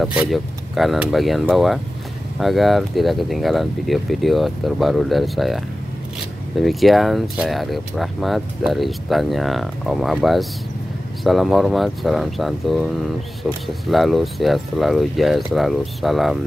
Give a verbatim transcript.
pojok kanan bagian bawah agar tidak ketinggalan video-video terbaru dari saya. Demikian, saya Arif Rahmat dari Ustadznya Om Abbas. Salam hormat, salam santun, sukses selalu, sehat selalu, jaya selalu, salam